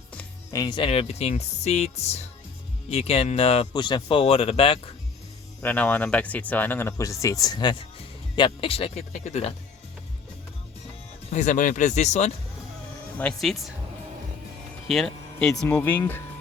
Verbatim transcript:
and it's anywhere between seats. You can uh, push them forward or the back. Right now I'm on the back seat, so I'm not gonna push the seats. Yeah, actually I could, I could do that. For example, let me press this one. My seats. Here it's moving